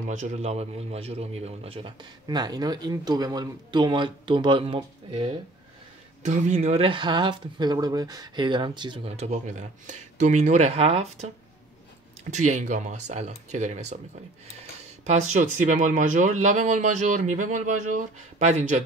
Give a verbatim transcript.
ماژور لا بمول ماژور و می بمول ماژورن. نه اینا این دو بمول دو ما دو با دو مینور هفت هی دارم چیز میکنم تا باق میزنم. دو مینور هفت توی این گاما هست الان که داریم حساب میکنیم. پس شد سی بمول ماژور، لا بمول ماژور، می بمول ماژور، بعد اینجا